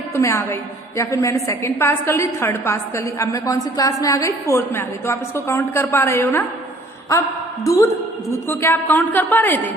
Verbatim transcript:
तो मैं आ गई, या फिर मैंने सेकंड पास कर ली, थर्ड पास कर ली, अब मैं कौन सी क्लास में आ गई, फोर्थ में आ गई। तो आप इसको काउंट कर पा रहे हो ना। अब दूध दूध को क्या आप काउंट कर पा रहे थे,